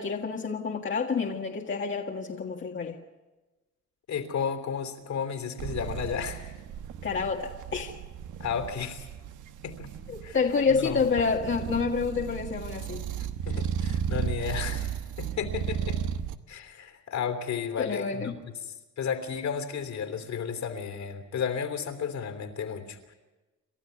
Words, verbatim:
aquí los conocemos como caraotas, me imagino que ustedes allá lo conocen como frijoles. Eh, ¿cómo, cómo, cómo me dices que se llaman allá? Caraota. Ah, ok. Está curiosito, No, pero no, no me pregunten por qué se llaman así. no, ni idea. Ah, ok, Pero vale. bueno. No, pues, pues aquí digamos que sí, a los frijoles también, pues a mí me gustan personalmente mucho.